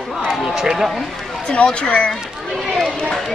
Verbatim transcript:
You want to trade that one? It's an ultra rare.